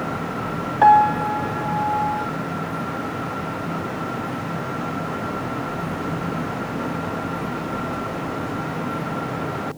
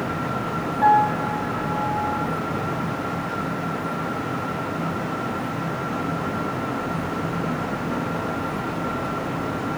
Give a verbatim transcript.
(no speech)